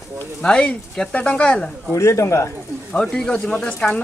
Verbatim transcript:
भाई केते टंका है? कोड़े टंका। हाँ ठीक अच्छे मत स्कान